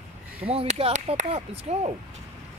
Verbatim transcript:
Come on, we got up, up, up. Let's go.